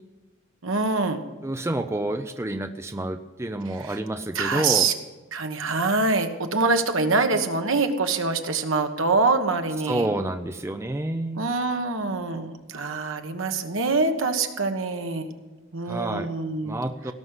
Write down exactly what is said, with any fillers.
うん。どうしてもこう、一人になってしまうっていうのもありますけ確ど、かに、はい。お友達とかいないですもんね、引っ越しをしてしまうと、周りに。そうなんですようーん。ね。ああ、ありますね、確かに。うーはい。ん。まあ、あと